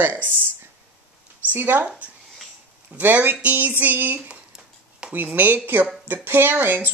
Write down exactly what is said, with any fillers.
press. See that? Very easy. We make your the parents